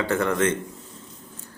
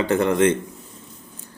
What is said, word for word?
காட்டுகிறது.